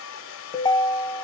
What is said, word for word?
(no speech)